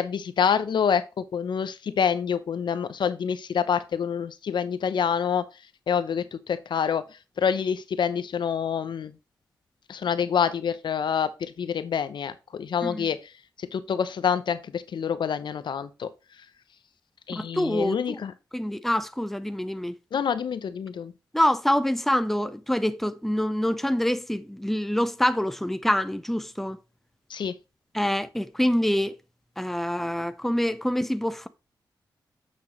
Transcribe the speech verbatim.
a visitarlo, ecco, con uno stipendio, con m- soldi messi da parte con uno stipendio italiano, è ovvio che tutto è caro, però lì gli stipendi sono, mh, sono adeguati per, eh, per vivere bene, ecco. Diciamo Mm. che se tutto costa tanto è anche perché loro guadagnano tanto. Ma E tu, tu, l'unica... quindi, ah, scusa, dimmi, dimmi. No, no, dimmi tu, dimmi tu. No, stavo pensando, tu hai detto non, non ci andresti, l'ostacolo sono i cani, giusto? Sì. Eh, e quindi eh, come, come si può fare?